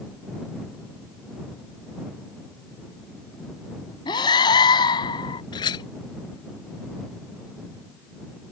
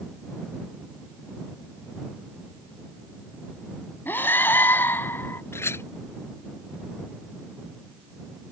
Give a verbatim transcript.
(no speech)